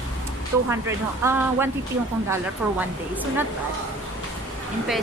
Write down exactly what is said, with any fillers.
two hundred, uh, one hundred fifty Hong Kong dollar for one day. So not bad. In pesos.